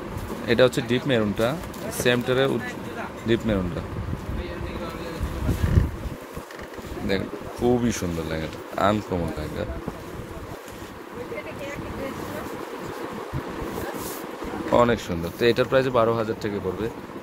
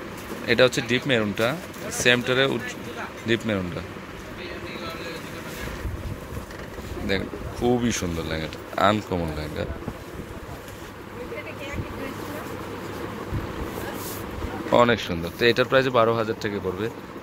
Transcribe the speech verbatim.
এটা হচ্ছে deep মেরুনটা, সেমটারে deep মেরুনটা দেখেন, খুবই সুন্দর লেহেঙ্গাটা, আনকমন লেহেঙ্গা। অনেক সুন্দর। তো এটার প্রাইস বারো হাজার টাকা পড়বে।